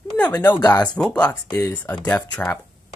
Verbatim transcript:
You never know, guys. Roblox is a death trap